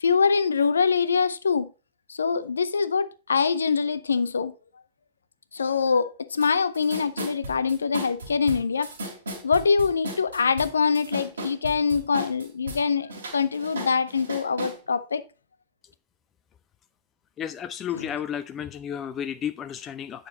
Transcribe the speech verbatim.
fewer in rural areas too. So this is what I generally think. So so it's my opinion actually regarding to the healthcare in India. What do you need to add upon it? Like you can con- you can contribute that into our topic. Yes, absolutely. I would like to mention you have a very deep understanding of